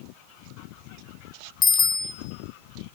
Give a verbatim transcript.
(no speech)